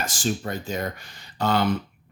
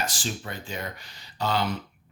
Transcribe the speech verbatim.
soup right there. Um,